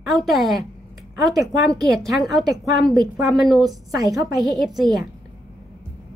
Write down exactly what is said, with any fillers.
เอาแต่เอาแต่ความเกลียดชังเอาแต่ความบิดความมโนใส่เข้าไปให้ เอฟ ซี อ่ะ